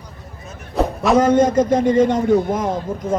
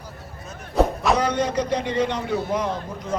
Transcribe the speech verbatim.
Karanlığa hakikaten de ben amlıyor. Vaa, burada